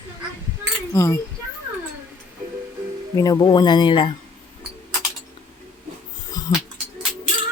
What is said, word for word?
Hmm. Binubuo na nila.